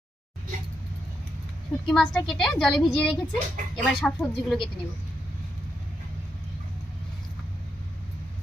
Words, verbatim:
শুটকি মাছটা কেটে জলে ভিজিয়ে রেখেছি, এবার সব সবজিগুলো কেটে নেব।